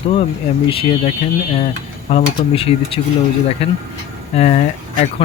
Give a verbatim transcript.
তো মিশিয়ে দেখেন ভালো মতো মিশিয়ে দিচ্ছে এগুলো, ওই যে দেখেন এখন